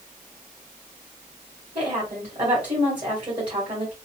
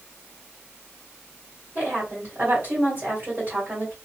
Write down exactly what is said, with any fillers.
It happened. About two months after the talk on the